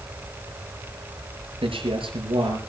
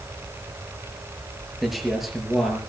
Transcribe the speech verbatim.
Then she asked him why.